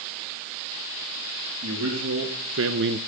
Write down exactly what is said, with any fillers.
The original family